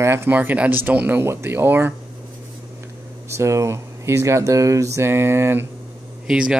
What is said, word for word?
aftermarket. I just don't know what they are. So he's got those, and he's got